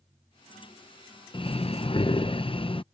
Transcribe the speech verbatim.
(no speech)